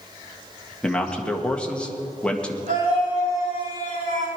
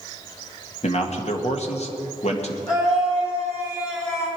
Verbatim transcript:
They mounted their horses, went to